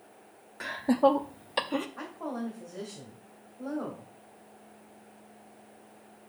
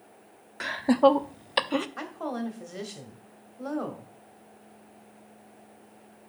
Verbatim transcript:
Oh. I call in a physician. Lou.